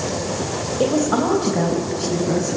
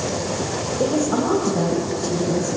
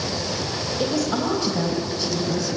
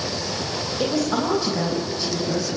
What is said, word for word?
It was all to go, she whispered.